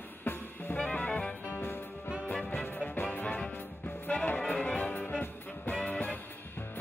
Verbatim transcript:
(no speech)